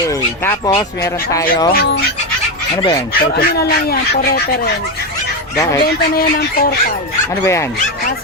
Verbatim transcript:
Okay, tapos meron tayo. Ano ba yan? So, ano na lang yan, for reference. Bakit? Benta na yan ng four five. Ano ba yan?